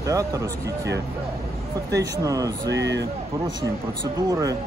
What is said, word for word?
театр, оскільки фактично з порушенням процедури